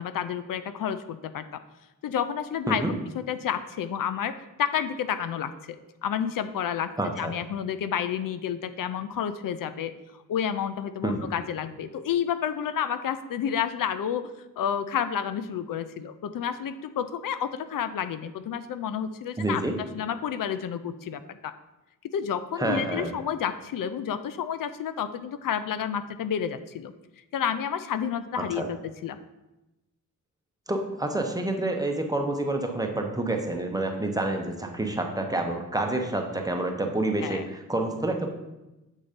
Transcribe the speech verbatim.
বা তাদের উপর একটা খরচ করতে পারতাম। তো যখন আসলে হু, হু। ভাই-বোন বিষয়টা চাচ্ছে এবং আমার টাকার দিকে তাকানো লাগছে। আমার হিসাব করা লাগছে যে আচ্ছা। আমি এখন ওদেরকে বাইরে নিয়ে গেলে তো একটা অ্যামাউন্ট খরচ হয়ে যাবে। ওই অ্যামাউন্টটা হয়তোবা হু, অন্য হু। কাজে লাগবে। তো এই ব্যাপারগুলো না আমাকে আস্তে ধীরে আসলে আরো অ খারাপ লাগানো শুরু করেছিল। প্রথম এ আসলে একটু প্রথম এ অতটা খারাপ লাগেনি। প্রথম এ আসলে মনে হচ্ছিল যে জি, না জি। আমি তো আসলে আমার পরিবারের জন্য করছি ব্যাপারটা। কিন্তু যখন হ্যাঁ, ধীরে, ধীরে হ্যাঁ। সময় যাচ্ছিল এবং যত সময় যাচ্ছিল তত কিন্তু খারাপ লাগার মাত্রাটা বেড়ে যাচ্ছিল। কারণ আমি আমার স্বাধীনতাটা আচ্ছা। হারিয়ে ফেলতেছিলাম। তো আচ্ছা সেক্ষেত্রে এই যে কর্মজীবনে যখন একবার ঢুকেছেন, এর মানে আপনি জানেন যে চাকরির স্বাদটা কেমন, কাজের স্বাদটা কেমন, একটা পরিবেশে হ্যাঁ। কর্মস্থলে একটা